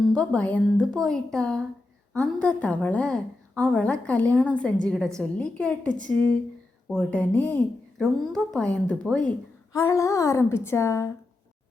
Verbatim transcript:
ரொம்ப பயந்து போயிட்டா. அந்த தவளை அவளை கல்யாணம் செஞ்சுக்கிட சொல்லி கேட்டுச்சு. உடனே ரொம்ப பயந்து போய் அழ ஆரம்பிச்சா.